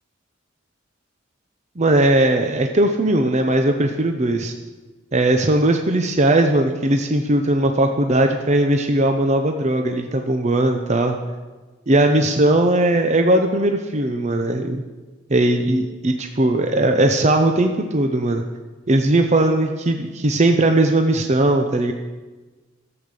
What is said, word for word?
Mano, é, é que tem o filme um, né? Mas eu prefiro o dois. É, são dois policiais, mano, que eles se infiltram numa faculdade pra investigar uma nova droga ali que tá bombando e tal. E a missão é, é igual a do primeiro filme, mano. É, e, e, tipo, é, é sarro o tempo todo, mano. Eles vinham falando que, que sempre é a mesma missão, tá ligado?